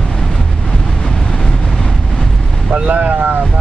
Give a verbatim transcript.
Pala